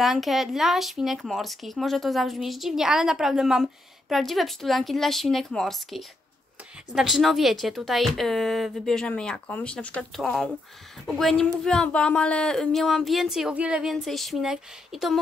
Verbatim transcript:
przytulankę dla świnek morskich. Może to zabrzmieć dziwnie, ale naprawdę mam prawdziwe przytulanki dla świnek morskich. Znaczy, no wiecie, tutaj yy, wybierzemy jakąś, na przykład tą. W ogóle nie mówiłam wam, ale miałam więcej, o wiele więcej świnek i to